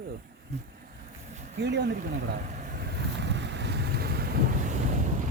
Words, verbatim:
കീളി വന്നിരിക്കണം ഇവിടെ.